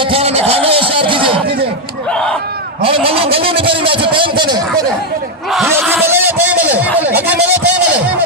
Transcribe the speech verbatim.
हमेशा कीजिए और मल्लू गल्लू निकली मैच टाइम करे ये अभी मिले टाइम मिले अभी मिले टाइम मिले